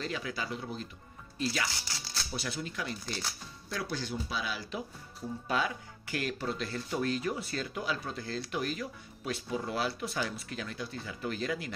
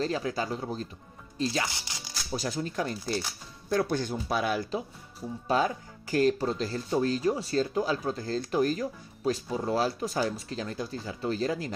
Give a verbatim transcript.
y apretarlo otro poquito. Y ya. O sea, es únicamente eso. Pero pues es un par alto, un par que protege el tobillo, ¿cierto? Al proteger el tobillo, pues por lo alto sabemos que ya no hay que utilizar tobilleras ni nada.